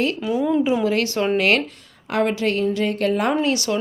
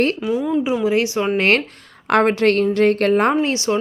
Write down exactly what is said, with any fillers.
மூன்று முறை சொன்னேன். அவற்றை இன்றைக்கெல்லாம் நீ சொன்ன